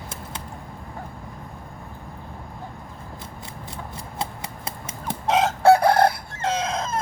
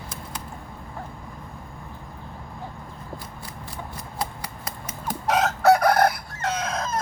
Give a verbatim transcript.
(no speech)